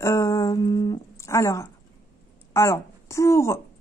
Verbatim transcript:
Euh, alors, alors, pour